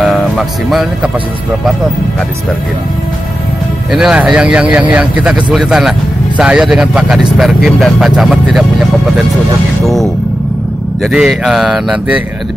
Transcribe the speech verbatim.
Uh, maksimal ini kapasitas berapa ton Kadis Perkim? Inilah yang yang yang yang kita kesulitan lah. Saya dengan Pak Kadis Perkim dan Pak Camat tidak punya kompetensi untuk itu. Jadi uh, nanti